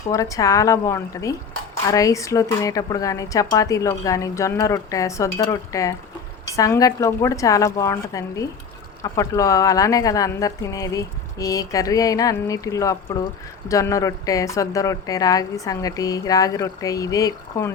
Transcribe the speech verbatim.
కూర చాలా బాగుంటుంది. ఆ రైస్లో తినేటప్పుడు కానీ, చపాతీలోకి కానీ, జొన్న రొట్టె, సొద్ద రొట్టె, సంగట్లోకి కూడా చాలా బాగుంటుందండి. అప్పట్లో అలానే కదా అందరు తినేది. ఏ కర్రీ అయినా అన్నిటిలో అప్పుడు జొన్న రొట్టె, సొద్ద రొట్టె, రాగి సంగటి, రాగి రొట్టె ఇవే ఎక్కువ